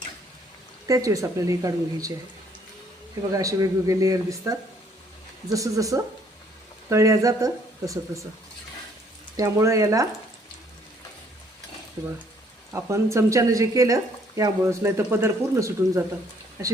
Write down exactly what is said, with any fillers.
त्याच वेळेस आपल्याला हे काढून घ्यायचे आहे. हे बघा असे वेगवेगळे लेअर दिसतात. जसं जसं तळल्या जातं तसं तसं. त्यामुळं याला हे बघा आपण चमच्यानं जे केलं त्यामुळंच, नाही तर पदर पूर्ण सुटून जातं.